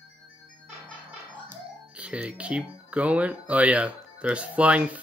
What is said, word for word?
Okay, keep going. Oh yeah, there's flying